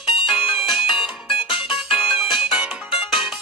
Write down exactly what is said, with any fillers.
(no speech)